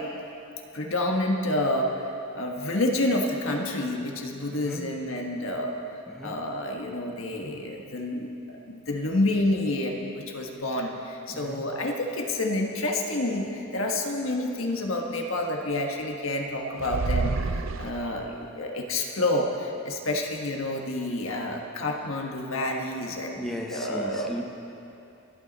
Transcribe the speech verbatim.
predominant uh, uh, religion of the country, which is Mm-hmm. Buddhism, and uh, Mm-hmm. uh, you know the the the Lumbini, which was born. Mm-hmm. So I think it's an interesting. There are so many things about Nepal that we actually can talk about and uh, explore, especially you know the uh, Kathmandu valleys and Yes, yes. uh,